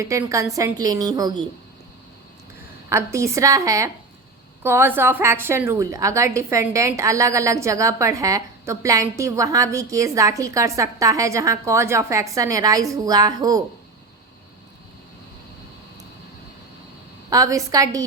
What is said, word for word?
Written consent लेनी होगी। अब तीसरा है कॉज ऑफ एक्शन रूल। अगर डिफेंडेंट अलग अलग जगह पर है तो प्लेंटिफ वहाँ भी केस दाखिल कर सकता है जहाँ कॉज ऑफ एक्शन अराइज हुआ हो। अब इसका